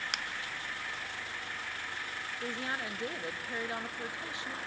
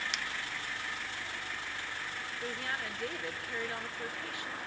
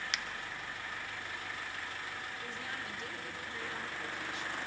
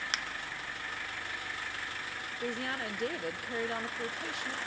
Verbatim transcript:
Vivian and David carried on a flirtation